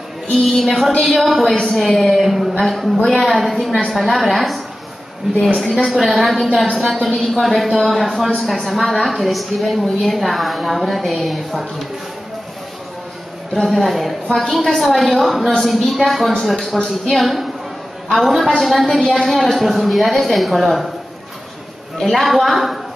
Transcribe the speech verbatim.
Y mejor que yo, pues eh, voy a decir unas palabras de, escritas por el gran pintor abstracto lírico Alberto Rafons Casamada, que describen muy bien la, la obra de Joaquín. Procedo a leer. Joaquín Casabayó nos invita con su exposición a un apasionante viaje a las profundidades del color. El agua